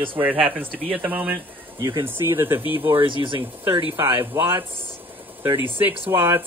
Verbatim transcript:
Just where it happens to be at the moment, you can see that the VEVOR is using thirty-five watts, thirty-six watts,